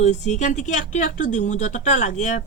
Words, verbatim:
হয়েছি এখান থেকে একটু একটু দিমু যতটা লাগে